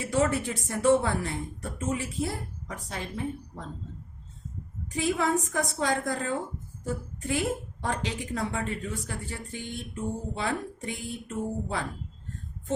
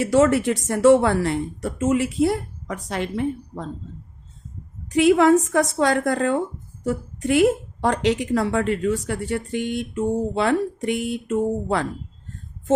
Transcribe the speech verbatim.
दो डिजिट्स हैं, दो वन हैं, तो टू लिखिए और साइड में वन वन। थ्री वंस का स्क्वायर कर रहे हो तो थ्री और एक एक नंबर रिड्यूस कर दीजिए, three to one, three to one.